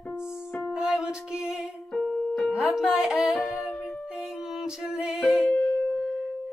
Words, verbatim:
I would give up my everything to live